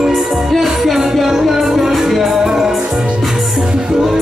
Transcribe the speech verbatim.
Yes, girl, girl, girl, girl, girl.